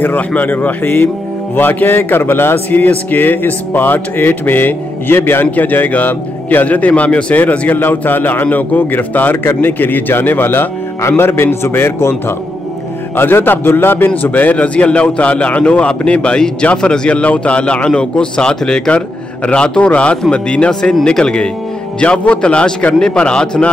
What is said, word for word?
रहमानिर्रहीम। वाक़या Karbala series के इस पार्ट एट में यह बयान किया जाएगा कि हज़रत इमाम हुसैन रज़ी अल्लाह ताला अन्हु को गिरफ्तार करने के लिए जाने वाला अमर बिन ज़ुबैर कौन था। हज़रत अब्दुल्ला बिन ज़ुबैर रज़ी अल्लाह ताला अन्हु अपने भाई जाफ़र रज़ी अल्लाह ताला अन्हु को साथ लेकर रातों रात मदीना से निकल गए। जब वो तलाश करने पर हाथ न